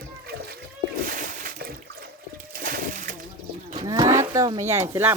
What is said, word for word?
นะโตไม่ใหญ่สิล่